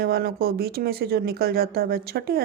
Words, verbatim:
वालों को बीच में से जो निकल जाता है वह छठे